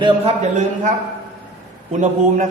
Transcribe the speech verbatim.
เดิมครับอย่าลืมครับอุณหภูมินะครับ